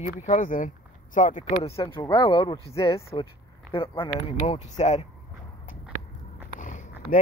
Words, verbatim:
U P Cutters in South Dakota Central Railroad, which is this, which they don't run it anymore, which is sad.